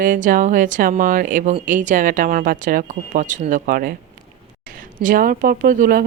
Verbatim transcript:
যাওয়া হয়েছে আমার, এবং এই জায়গাটা আমার বাচ্চারা খুব পছন্দ করে। যাওয়ার পরপর দুলা